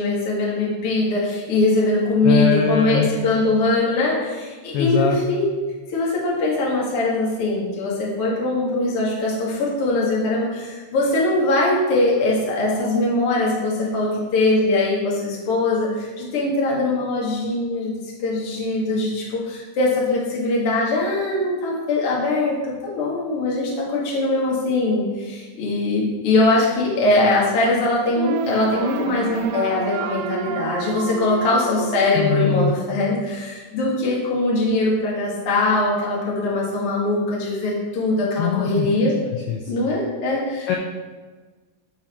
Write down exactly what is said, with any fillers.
recebendo bebida e recebendo comida e come se É. empanturrando, né. E e no Exato. fim, se você for pensar numas férias, assim, que você foi para um para um resort, gastou fortunas e o caramba, você não vai ter essa essas memórias que você falou que teve aí com a sua esposa, de ter entrado numa lojinha, de ter se perdido, de, tipo, ter essa flexibilidade: "Ah, não tá fe aberto, tá bom, a gente tá curtindo mesmo assim". E e eu acho que, eh, as férias ela tem muito ela tem muito mais, eh, a ver com a mentalidade, você colocar o seu cérebro em modo Uhum. férias, do que com o dinheiro pra gastar ou aquela programação maluca de ver tudo, aquela Nossa, correria, interessante isso. não é? É. É.